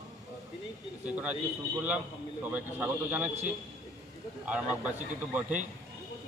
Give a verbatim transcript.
সেখানে আজকে শুরু করলাম, সবাইকে স্বাগত জানাচ্ছি। আর আমার বাসী কিন্তু বটেই,